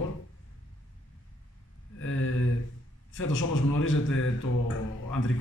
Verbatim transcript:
Ε, φέτος όμως γνωρίζετε το ανδρικό